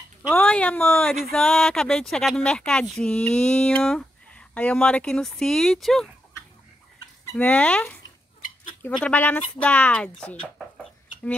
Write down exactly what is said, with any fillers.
Oi, amores, ó, acabei de chegar no mercadinho. Aí eu moro aqui no sítio, né? E vou trabalhar na cidade.